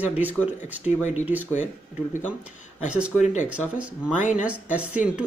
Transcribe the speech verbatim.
of d square xt by dt square, it will become s square into x of s minus s into